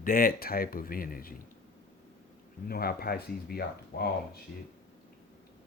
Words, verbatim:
that type of energy. You know how Pisces be out the wall and shit.